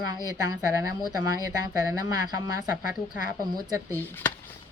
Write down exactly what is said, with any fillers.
วังเอตังสารนมุตตมังเอตังสารนมาคัมมาสัพพทุกขาปมุจจติ